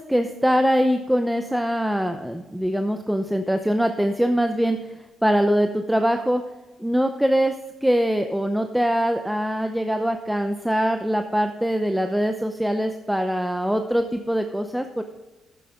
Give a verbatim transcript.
que estar ahí con esa, digamos, concentración o atención más bien para lo de tu trabajo. ¿No crees que o no te ha, ha llegado a cansar la parte de las redes sociales para otro tipo de cosas? Por...